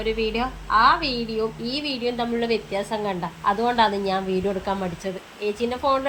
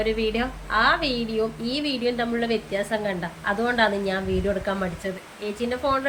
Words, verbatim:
ഒരു വീഡിയോ ആ വീഡിയോയും ഈ വീഡിയോയും തമ്മിലുള്ള വ്യത്യാസം കണ്ട അതുകൊണ്ടാണ് ഞാൻ വീഡിയോ എടുക്കാൻ മടിച്ചത്. ഏച്ചീൻ്റെ ഫോണിൽ